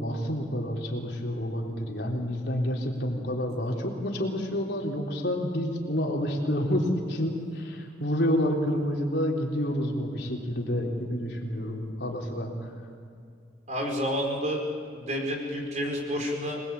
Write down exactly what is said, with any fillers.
nasıl bu kadar çalışıyor olabilir? Yani bizden gerçekten bu kadar daha çok mu çalışıyorlar yoksa biz buna alıştığımız için vuruyorlar kırmızıda gidiyoruz mu bir şekilde gibi düşünüyorum ara sıra. Abi zamanında devlet büyüklerimiz boşuna